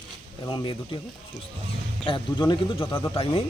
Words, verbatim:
এবং মেয়ে দুটি এখন সুস্থ আছে। হ্যাঁ, দুজনে কিন্তু যথাযথ টাইমেই